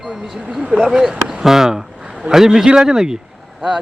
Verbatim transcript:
মিছিল মিছিল পেলাবে হ্যাঁ আজ মিছিল আছে নাকি